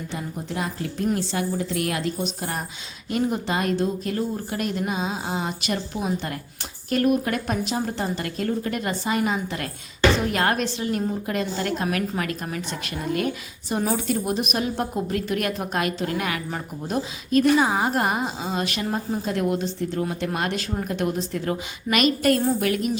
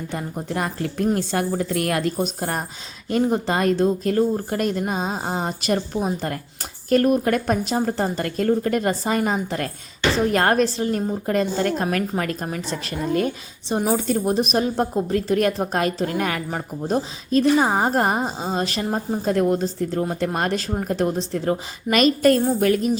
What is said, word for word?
ಅಂತ ಅನ್ಕೋತೀರಾ. ಆ clipping miss ಆಗಿಬಿಡುತ್ತೆ. ಅದಕ್ಕೋಸ್ಕರ ಏನು ಗೊತ್ತಾ, ಇದು ಕೆಲವ್ರ ಕಡೆ ಇದನ್ನು ಚರ್ಪು ಅಂತಾರೆ, ಕೆಲವ್ರ ಕಡೆ ಪಂಚಾಮೃತ ಅಂತಾರೆ, ಕೆಲವ್ರ ಕಡೆ ರಸಾಯನ ಅಂತಾರೆ. ಸೊ ಯಾವ ಹೆಸ್ರಲ್ಲಿ ನಿಮ್ಮೂರ ಕಡೆ ಅಂತಾರೆ ಕಮೆಂಟ್ ಮಾಡಿ ಕಮೆಂಟ್ ಸೆಕ್ಷನಲ್ಲಿ. ಸೊ ನೋಡ್ತಿರ್ಬೋದು, ಸ್ವಲ್ಪ ಕೊಬ್ಬರಿ ತುರಿ ಅಥವಾ ಕಾಯಿ ತುರಿನ ಆ್ಯಡ್ ಮಾಡ್ಕೋಬೋದು. ಇದನ್ನು ಆಗ ಷಣ್ಮತ್ನ ಕತೆ ಓದಿಸ್ತಿದ್ರು ಮತ್ತು ಮಾದೇಶ್ವರನ ಕತೆ ಓದಿಸ್ತಿದ್ರು. ನೈಟ್ ಟೈಮು ಬೆಳಗಿನ